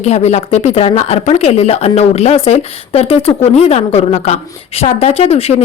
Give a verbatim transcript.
घ्यावे लागते। पितरांना अर्पण केलेलं अन्न उरलं असेल तर ते चुकूनही दान करू नका। श्राद्धाच्या दिवशी